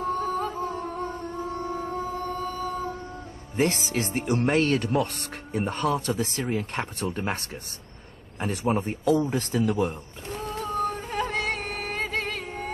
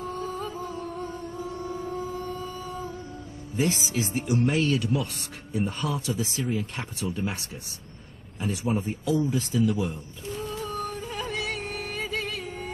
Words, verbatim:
This is the Umayyad Mosque in the heart of the Syrian capital, Damascus, and is one of the oldest in the world.